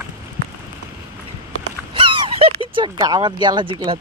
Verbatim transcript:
गावात गेला जिंकला